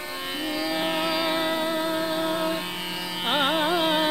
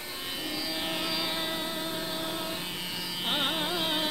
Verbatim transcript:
(no speech)